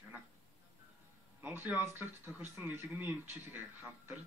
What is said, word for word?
байна. Монголын онцлогт тохирсон илгэний эмчилгээ хавдар